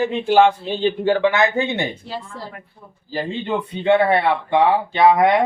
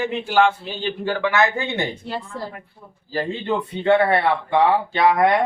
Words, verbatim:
भी क्लास में ये फिगर बनाए थे कि नहीं? Yes sir. यही जो फिगर है आपका क्या है?